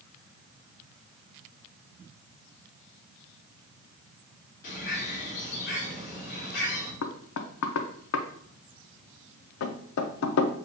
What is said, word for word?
(no speech)